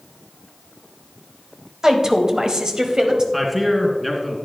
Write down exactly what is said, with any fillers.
I told my sister Phillips. I fear, nevertheless.